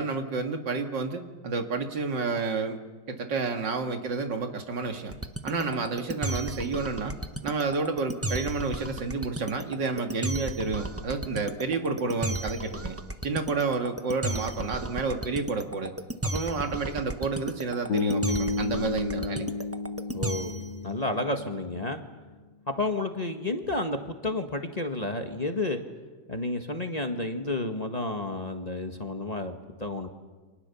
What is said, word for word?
நமக்கு வந்து படிப்ப வந்து அத படிச்சு ம கிட்டத்தட்ட ஞாபகம் வைக்கிறது ரொம்ப கஷ்டமான விஷயம். ஆனா நம்ம அந்த விஷயத்த நம்ம வந்து செய்யணும்னா, நம்ம அதோட ஒரு கடினமான விஷயத்த செஞ்சு முடிச்சோம்னா, இது நமக்கு எளிமையா தெரியும். அதாவது இந்த பெரிய கோடு போடுவாங்க கதை கேட்டுருக்கேன். சின்ன கோட ஒரு கோட மாத்தோம்னா, அதுக்கு மேல ஒரு பெரிய கோட போடு. அப்பவும் ஆட்டோமேட்டிக்கா அந்த கோடுங்கிறது சின்னதா தெரியும் அப்படிம்பாங்க. அந்த மாரி தான் இந்த வேலை. ஓ! நல்லா அழகா சொன்னீங்க. அப்ப உங்களுக்கு எந்த அந்த புத்தகம் படிக்கிறதுல எது நீங்க சொன்னீங்க அந்த இந்து மதம் அந்த இது சம்மந்தமா புத்தகம் ஒண்ணு